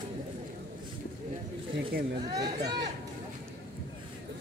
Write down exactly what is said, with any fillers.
ठीक है मैं बताता